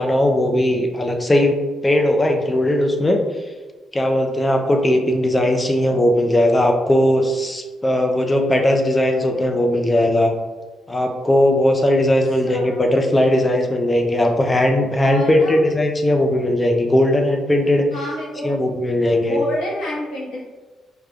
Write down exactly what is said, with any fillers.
बनाओ वो भी अलग से ही पेड होगा इंक्लूडेड उसमें। क्या बोलते हैं, आपको टेपिंग डिजाइन चाहिए वो मिल जाएगा आपको, वो जो पेटल्स डिजाइन होते हैं वो मिल जाएगा आपको, बहुत सारे डिजाइन मिल जाएंगे, बटरफ्लाई डिजाइन मिल जाएंगे आपको, हैंड हैंड पेंटेड डिजाइन चाहिए वो भी मिल जाएंगे, गोल्डन हैंड पेंटेड चाहिए वो भी मिल जाएंगे। Golden hand painted